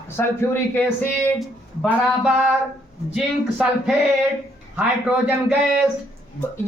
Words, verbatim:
sulphuric acid बराबर zinc sulphate hydrogen gas